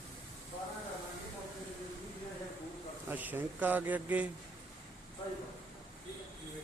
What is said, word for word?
ਆ ਸ਼ੈਂਕ ਆ ਗਏ ਅੱਗੇ।